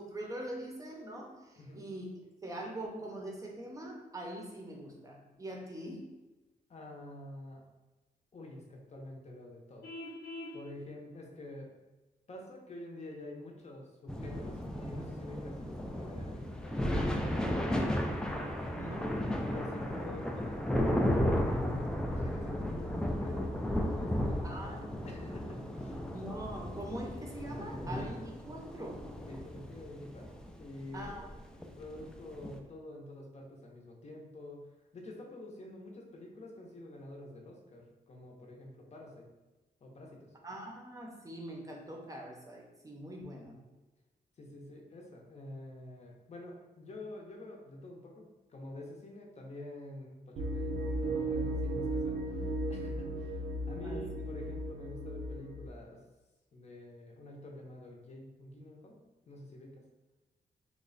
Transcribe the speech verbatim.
thriller le dicen, ¿no? Y si algo como de ese tema, ahí sí me gusta. ¿Y a ti? Uh, uy, es que actualmente veo de todo. Por ejemplo, es que pasa que hoy en día ya hay muchos subgéneros De hecho, está produciendo muchas películas que han sido ganadoras del Oscar, como por ejemplo Parasite o Parásitos. Ah, sí, me encantó Parasite. Sí, muy bueno. Sí, sí, sí, esa. Eh, bueno, yo, yo veo de todo un poco, como de ese cine, también Pochoclero, o bueno, cine más casual. A Ah, mí, por sí. ejemplo, me gusta ver películas de un actor llamado Jake Gyllenhaal, no sé si ubicas.